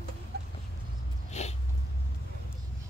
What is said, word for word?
(no speech)